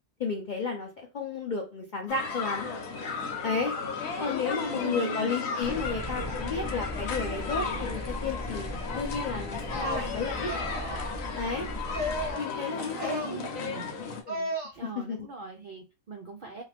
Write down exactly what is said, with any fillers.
thì mình thấy là nó sẽ không được sáng dạng cho lắm. Đấy, còn nếu mà một người có lý trí mà người ta cũng biết là cái điều đấy tốt thì người ta kiên trì, đương nhiên là nó sẽ mang lại cái lợi ích. Đấy, mình thấy là như thế. Ờ, đúng rồi, thì mình cũng phải